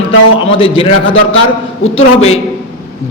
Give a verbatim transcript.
এটাও আমাদের জেনে রাখা দরকার। উত্তর হবে